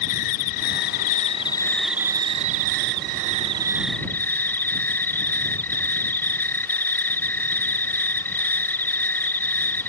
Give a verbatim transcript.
(no speech)